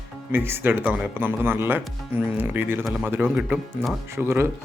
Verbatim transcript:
Mix ചെയ്തെടുത്താൽ മതി. അപ്പോൾ നമുക്ക് നല്ല രീതിയിൽ നല്ല മധുരവും കിട്ടും, എന്നാൽ ഷുഗർ